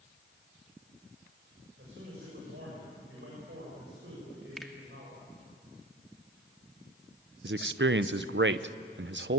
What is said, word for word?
As soon as it was morning, he went forth and stood at the gate of the tower. His experience is great, and his whole